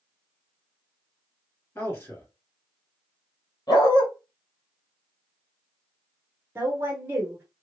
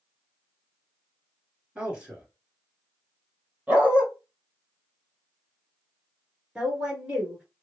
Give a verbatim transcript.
No one knew